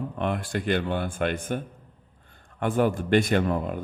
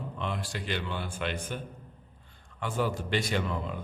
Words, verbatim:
Ağaçtaki elmaların sayısı azaldı. beş elma vardı.